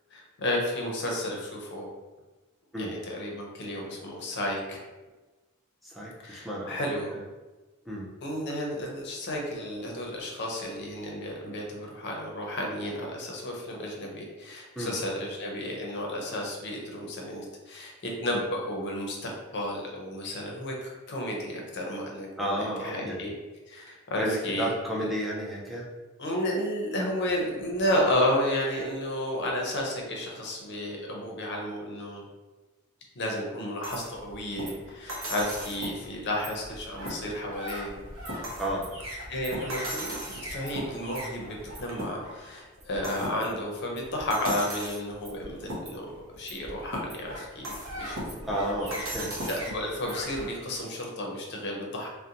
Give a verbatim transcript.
آآ في مسلسل أشوفه إمم. يعني تقريبًا كل يوم اسمه Psych. Psych إيش معنى؟ حلو. إمم. إن هاد Psych ال هادول الأشخاص يلّي هنّن بي بيعتبروا حالهم روحانيين على أساس هو فيلم أجنبي، إمم. مسلسل أجنبي إنه على أساس بيقدروا مثلًا يت يتنبؤوا بالمستقبل أو مثلًا هو ك كوميدي أكتر ما إنه يكون هيك آه، أوكي. حقيقي، يعني عرفت dark كيف؟ comedy يعني هيك؟ من ال هو لأ، آه، يعني إنه على أساس هيك شخص بي أبوه بيعلمه إنه لازم يكون ملاحظته قوية، عارف كيف؟ يلاحظ كل شي عم بيصير حواليه. آه. إيه، إنه فهي المواهب بتتنمى آآ عنده، فبيتضحّك على عميل إنه هو مثل إنه شيء روحاني، عرفت كيف؟ بيشوف آه، أوكي. لأ، ب فبصير بقسم شرطة بيشتغل بيضحّك